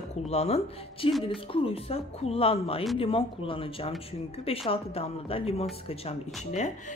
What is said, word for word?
kullanın. Cildiniz kuruysa kullanmayın. Limon kullanacağım çünkü. beş altı damla da limon sıkacağım içine.